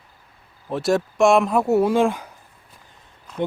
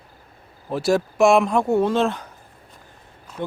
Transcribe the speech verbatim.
어젯밤 하고 오늘